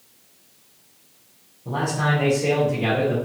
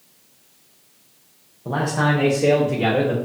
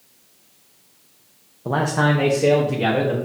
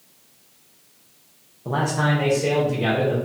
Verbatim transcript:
The last time they sailed together, the